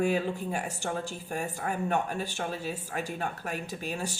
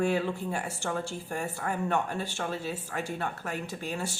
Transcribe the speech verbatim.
We're looking at astrology first. I am not an astrologist. I do not claim to be an astrologist.